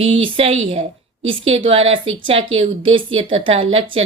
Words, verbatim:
विषय है। इसके द्वारा शिक्षा के उद्देश्य तथा लक्ष्य